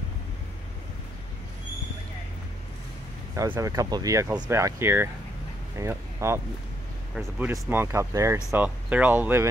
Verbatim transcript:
I always have a couple of vehicles back here. And, oh, there's a Buddhist monk up there, so they're all living